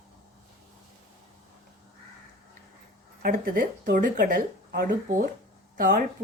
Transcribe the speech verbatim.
அடுத்தது தொடுகடல், அடுப்போர், தாழ்பூ